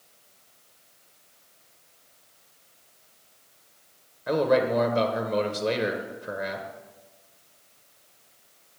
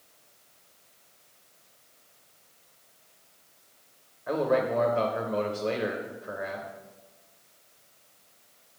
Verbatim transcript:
I will write more about her motives later, perhaps.